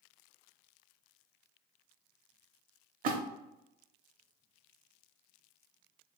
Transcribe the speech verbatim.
(no speech)